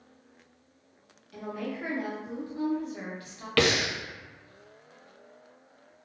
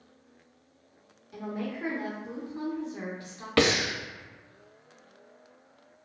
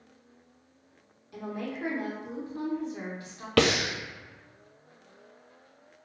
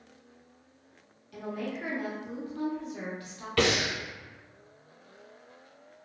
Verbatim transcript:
It'll make her love Blue Plum Preserve to stop working.